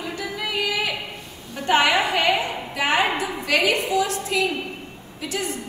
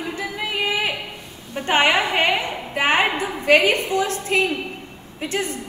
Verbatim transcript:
Newton ने ये बताया है that the very first thing which is